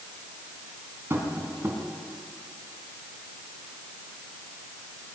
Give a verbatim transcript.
(no speech)